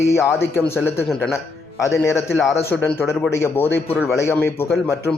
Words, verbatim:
ஆதிக்கம் செலுத்துகின்றன. அதே நேரத்தில் அரசுடன் தொடர்புடைய போதைப்பொருள் வலையமைப்புகள் மற்றும்